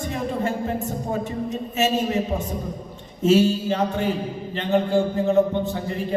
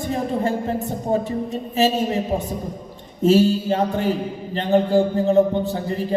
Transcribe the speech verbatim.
here to help and support you in any way possible. ഈ യാത്രയിൽ ഞങ്ങൾക്ക് നിങ്ങളൊപ്പം സഞ്ചരിക്കാൻ